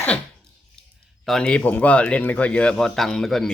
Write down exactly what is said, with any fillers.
ตอนนี้ผมก็เล่นไม่ค่อยเยอะเพราะตังค์ไม่ค่อยมี